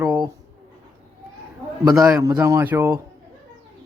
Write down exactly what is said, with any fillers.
બધાએ મજામાં છો?